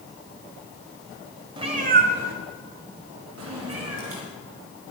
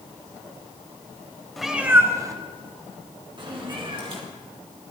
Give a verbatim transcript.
(no speech)